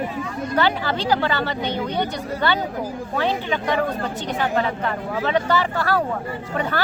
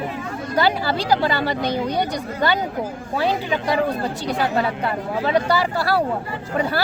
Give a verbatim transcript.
Gun अभी तक बरामद नहीं हुई है, जिस गन को पॉइंट रखकर उस बच्ची के साथ बलात्कार हुआ। बलात्कार कहाँ हुआ? प्रधान